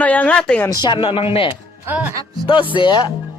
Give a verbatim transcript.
Yang nga tingan siya na nang ne. Oh, to siya.